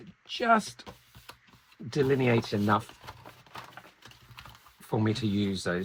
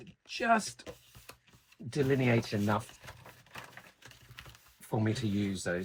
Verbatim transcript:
just delineated enough for me to use those.